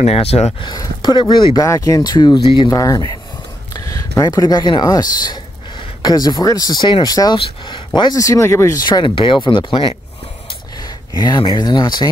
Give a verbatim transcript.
NASA, put it really back into the environment, right? Put it back into us. Because if we're going to sustain ourselves, why does it seem like everybody's just trying to bail from the planet? Yeah, maybe they're not saying